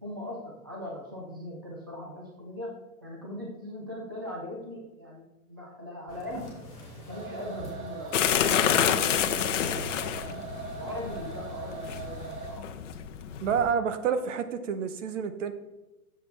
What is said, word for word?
هم اصلا عادوا على نفسهم في السيزون كده الصراحه من حيث الكوميديا. يعني كوميديا السيزون التاني بتاعي عجبتني يعني. مع على على الاقل مالهاش علاقه عربي لا عربي. لا انا بختلف في حته ان السيزون التاني